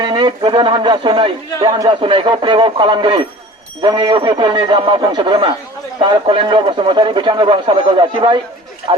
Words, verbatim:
गोजोन हानजा सुनाय बे हानजा सुनायखौ फ्लेग अफ खालामगिरि जोंनि इउपिपिएलनि जा मावफुं सोद्रोमा सार कलेन्द्र बसुमतारी बिथांनोबो आं साबायखर जासिबाय।